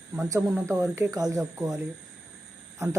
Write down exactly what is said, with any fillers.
మంచం ఉన్నంత వరకే కాలు జరుపుకోవాలి. అంత